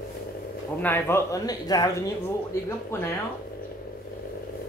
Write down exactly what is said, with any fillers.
Hôm nay vợ ấn lại giao cho nhiệm vụ đi gấp quần áo.